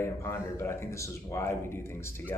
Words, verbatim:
and pondered, but I think this is why we do things together.